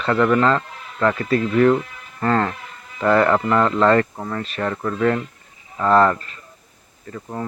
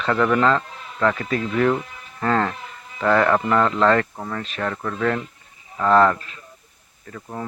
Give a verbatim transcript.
দেখা যাবে না, প্রাকৃতিক ভিউ। হ্যাঁ, তাই আপনার লাইক কমেন্ট শেয়ার করবেন। আর এরকম